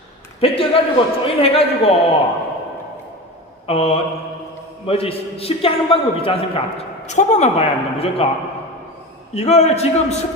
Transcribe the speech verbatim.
베껴가지고 조인해가지고 어 뭐지 쉽게 하는 방법이 있지 않습니까? 초보만 봐야 합니다 무조건. 이걸 지금